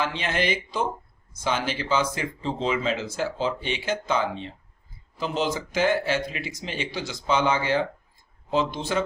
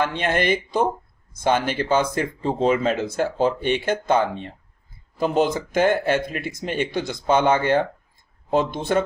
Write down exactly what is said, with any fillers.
सानिया है एक, तो सानिया के पास सिर्फ टू गोल्ड मेडल्स है और एक है तानिया। तो हम बोल सकते हैं एथलेटिक्स में एक तो जसपाल आ गया और दूसरा